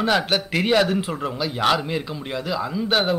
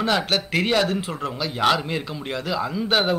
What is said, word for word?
தமிழ்நாட்டுல தெரியாதுன்னு சொல்றவங்க யாருமே இருக்க முடியாது. அந்த